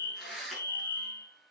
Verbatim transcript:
(no speech)